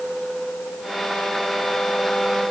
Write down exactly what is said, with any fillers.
(no speech)